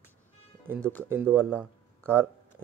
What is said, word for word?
ఇందు ఇందువల్ల కార్